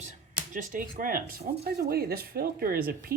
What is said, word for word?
Just eight grams. Oh, by the way, this filter is a P